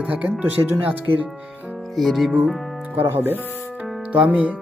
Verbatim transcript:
থাকেন, তো সেই জন্য আজকের এই রিভিউ করা হবে। তো আমি